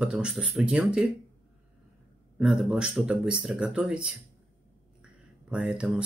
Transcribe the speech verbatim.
потому что студенты, надо было что-то быстро готовить, поэтому